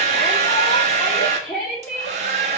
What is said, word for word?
Emma, are you kidding me?